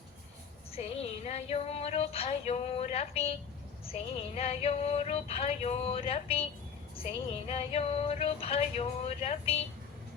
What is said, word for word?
सेनयोरुभयोरपि सेनयोरुभयोरपि सेनयोरुभयोरपि